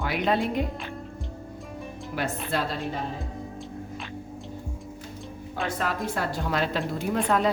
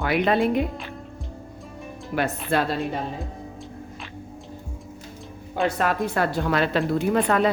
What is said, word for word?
Oil डालेंगे, बस ज़्यादा नहीं डालना है। और साथ ही साथ जो हमारा तंदूरी मसाला